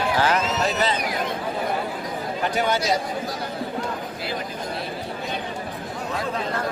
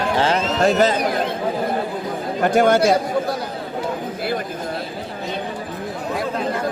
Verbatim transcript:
కట్టే వాటే